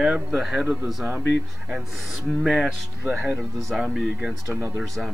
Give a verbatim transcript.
grabbed the head of the zombie and smashed the head of the zombie against another zombie.